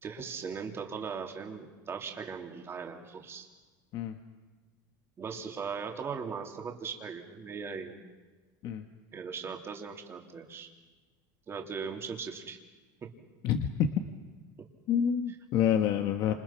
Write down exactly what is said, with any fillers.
تحس ان انت طالع فاهم متعرفش حاجه عن العالم خالص. امم. بس فيعتبر ما استفدتش حاجه، فاهم؟ هي هي امم. يعني لا اشتغلتها زي ما اشتغلتهاش، طلعت موسم صفري. لا لا لا